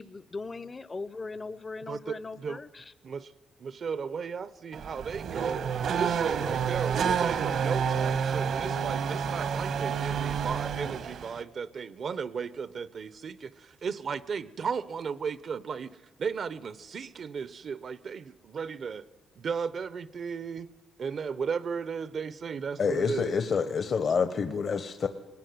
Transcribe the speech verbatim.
doing it over and over and but over the, and over. The, Michelle, the way I see how they go, this shit right there, no time. It's like it's not like they give me my energy vibe that they want to wake up, that they seeking. It's like they don't want to wake up. Like they not even seeking this shit. Like they ready to dub everything and that whatever it is they say. That's hey, what it's it a, is. It's a it's a lot of people that's stuck.